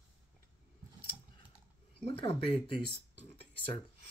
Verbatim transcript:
Look how big these these are